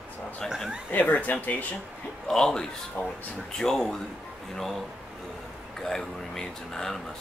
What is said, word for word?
Awesome. Ever a temptation? Always. Always. Joe, you know, the guy who remains anonymous,